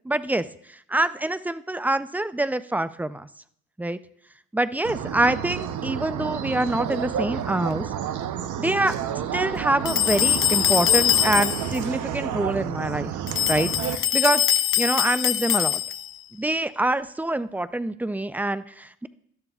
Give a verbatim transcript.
But yes, as in a simple answer, they live far from us, right? But yes, I think even though we are not in the same house, they are still have a very important and significant role in my life, right? Because you know I miss them a lot. They are so important to me, and